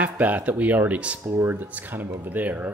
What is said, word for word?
half bath that we already explored that's kind of over there.